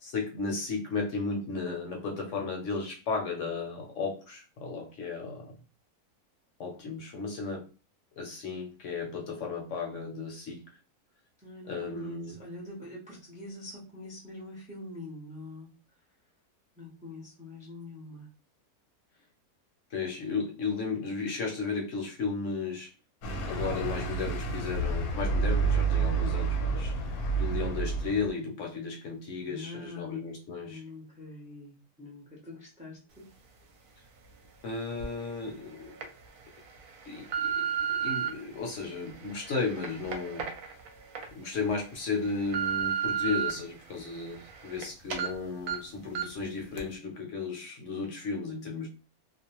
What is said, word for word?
Sei que na SIC metem muito na na plataforma deles paga da Opus, ou lá o que é, a Optimus, uma cena assim, que é a plataforma paga da SIC. Ai, não conheço. Hum, Olha, eu da a portuguesa só conheço mesmo a Filmin, não não conheço mais nenhuma. Pois, eu eu lembro de chegaste a ver aqueles filmes agora mais modernos que fizeram, mais modernos, já têm alguns anos, mas do Leão da Estrela e do Pátio das Cantigas, as Não, novas versões. nunca vi, nunca. Tu gostaste? Ah, e e ou seja, gostei, mas não gostei mais por ser, hum, português, ou seja, por causa vê-se que não são produções diferentes do que aqueles dos outros filmes em termos